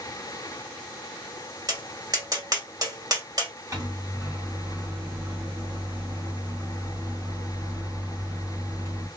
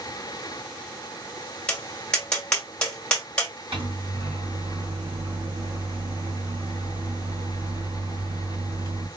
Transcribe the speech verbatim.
(no speech)